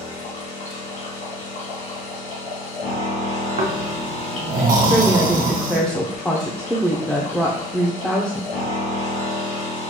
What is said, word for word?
Surely I didn't declare so positively that I brought three thousand.